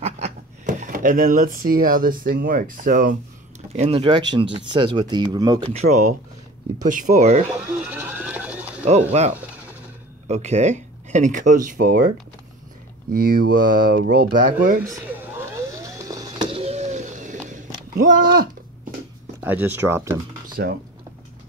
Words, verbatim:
And then let's see how this thing works. So in the directions it says with the remote control, you push forward. Oh wow, okay, and he goes forward. You uh, roll backwards. Ah! I just dropped him, so